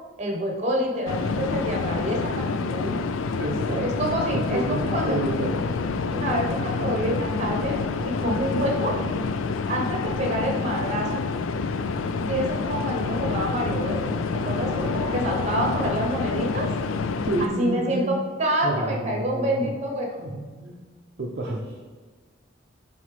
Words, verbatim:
el hueco literalmente se le atraviesa. Es como si, es como cuando una vez uno corre en la calle y coge un hueco antes de pegar el madrazo. Sí, eso es como cuando uno jugaba Mario Bros. Entonces como que saltaba por ahí las moneditas. Así me siento cada que me caigo un bendito hueco. Total.